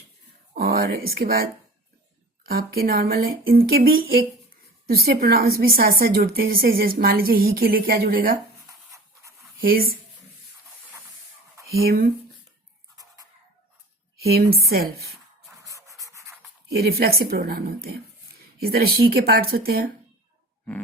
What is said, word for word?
और इसके बाद आपके नॉर्मल है, इनके भी एक दूसरे प्रोनाउंस भी साथ साथ जुड़ते हैं। जैसे जैसे मान लीजिए ही के लिए क्या जुड़ेगा, हिज, हिम, हिमसेल्फ, ये रिफ्लेक्सिव प्रोनाउन होते हैं। इस तरह शी के पार्ट्स होते हैं